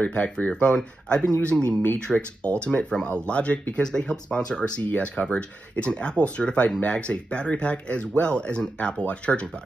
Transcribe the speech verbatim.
pack for your phone, I've been using the Matrix Ultimate from Logic because they help sponsor our C E S coverage. It's an Apple certified MagSafe battery pack as well as an Apple Watch charging puck.